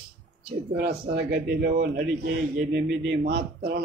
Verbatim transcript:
చిత్ర సరగతిలో నడిచే ఎనిమిది మాత్రల